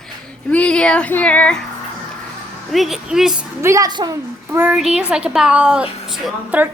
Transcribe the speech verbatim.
video here. We, we, we got some birdies, like about thirteen.